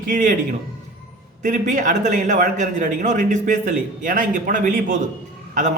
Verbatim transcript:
கீழே அடிக்கணும். திருப்பி அடுத்த லைனில் வழக்கறிஞர் அடிக்கணும், ரெண்டு ஸ்பேஸ் தள்ளி, ஏன்னா இங்கே போனால் வெளியே போகுது. அதை